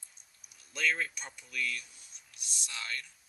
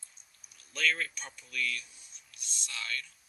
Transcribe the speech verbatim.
layer it properly from the side.